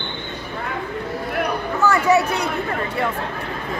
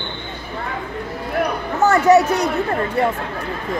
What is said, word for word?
Come on, J T, you better yell something.